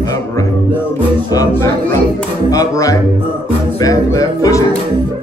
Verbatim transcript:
Upright. Up, left, right. Upright. Back, left, push it.